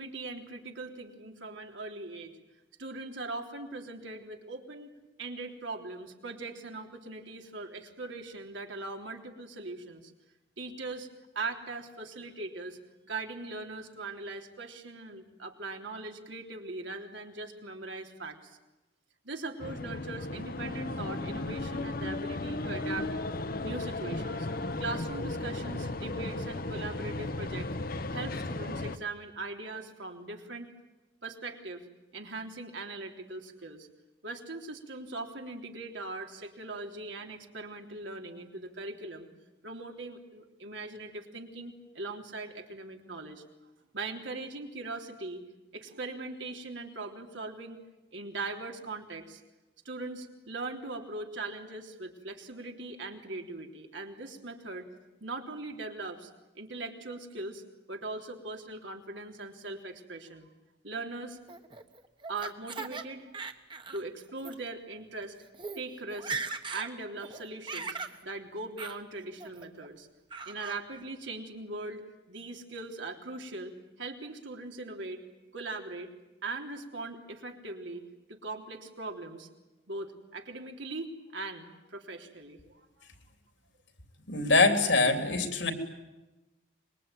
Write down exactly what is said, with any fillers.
creativity and critical thinking from an early age. Students are often presented with open ended problems, projects, and opportunities for exploration that allow multiple solutions. Teachers act as facilitators, guiding learners to analyze questions and apply knowledge creatively rather than just memorize facts. This approach nurtures independent thought, innovation, and the ability to adapt new situations. Classroom discussions, debates, and collaborative projects help students examine ideas from different perspectives, enhancing analytical skills. Western systems often integrate arts, technology, and experimental learning into the curriculum, promoting imaginative thinking alongside academic knowledge. By encouraging curiosity, experimentation, and problem solving in diverse contexts, students learn to approach challenges with flexibility and creativity. And this method not only develops intellectual skills but also personal confidence and self expression. Learners are motivated to explore their interest, take risks, and develop solutions that go beyond traditional methods. In a rapidly changing world, these skills are crucial, helping students innovate, collaborate, and respond effectively to complex problems, both academically and professionally. That said, strength